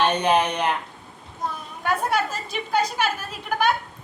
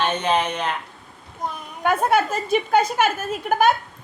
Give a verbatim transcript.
कसं करतात जीप कशी करतात इकडे बघ.